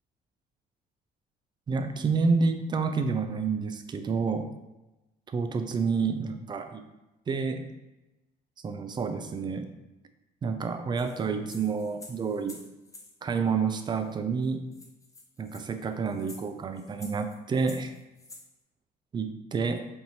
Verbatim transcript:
いや、記念で行ったわけではないんですけど、唐突になんか行って、その、そうですね。なんか親といつも通り買い物した後に、なんかせっかくなんで行こうかみたいになって、行って、